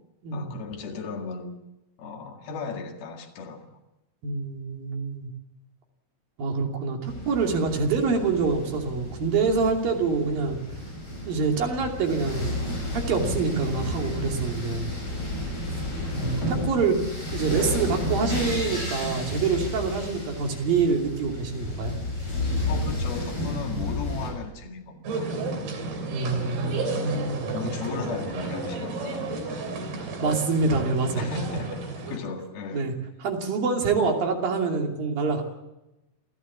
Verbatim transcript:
아, 음, 그러면 제대로 한번 어, 해봐야 되겠다 싶더라고. 음. 아, 그렇구나. 탁구를 제가 제대로 해본 적은 없어서, 군대에서 할 때도 그냥, 이제 짬날 때 그냥 할 게 없으니까 막 하고 그랬었는데, 탁구를 이제 레슨을 받고 하시니까, 제대로 시작을 하시니까 더 재미를 느끼고 계시는 건가요? 어, 그렇죠. 탁구는 모르고 하는 재미가 여기 주문을 가지고 맞습니다. 네, 맞아요. 그죠. 네. 네. 한 두 번, 세 번 왔다 갔다 하면은 공 날라가,